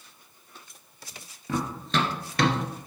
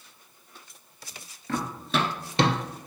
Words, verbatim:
(no speech)